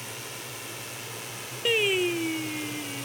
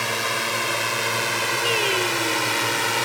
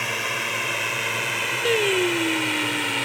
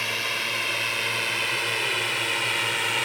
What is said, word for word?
(no speech)